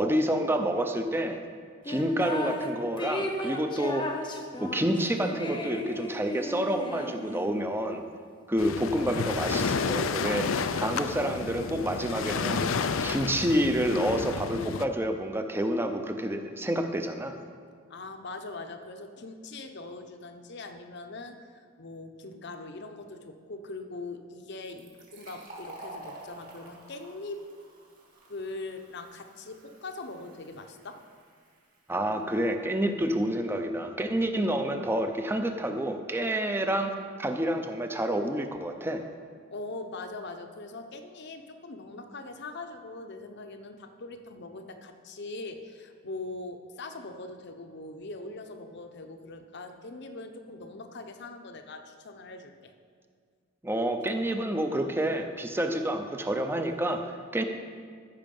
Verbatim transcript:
어디선가 먹었을 때 김가루 같은 거랑 그리고 또 뭐 김치 같은 것도 이렇게 좀 잘게 썰어가지고 넣으면 그 볶음밥이 더 맛있는데 왜 한국 사람들은 꼭 마지막에는 김치를 넣어서 밥을 볶아줘야 뭔가 개운하고 그렇게 생각되잖아. 아 맞아 맞아. 그래서 김치 넣어주던지 아니면은 뭐 김가루 이런 것도 좋고, 그리고 이게 볶음밥 이렇게 해서 먹잖아. 그러면 깻잎이랑 같이 볶아서 먹으면 되게 맛있다. 아 그래, 깻잎도 좋은 생각이다. 깻잎 넣으면 더 이렇게 향긋하고 깨랑 닭이랑 정말 잘 어울릴 것 같아. 어 맞아 맞아. 그래서 깻잎 조금 넉넉하게 사가지고 내 생각에는 닭도리탕 먹을 때 같이 뭐 싸서 먹어도 되고 뭐 위에 올려서 먹어도 되고, 그러니까 깻잎은 조금 넉넉하게 사는 거 내가 추천을 해줄게. 어 깻잎은 뭐 그렇게 비싸지도 않고 저렴하니까 깻